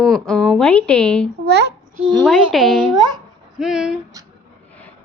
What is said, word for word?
white आहे white आहे हम्म